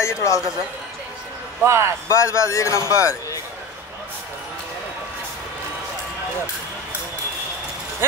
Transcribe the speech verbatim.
ये थोड़ा हल्का सा बस बस बस एक नंबर।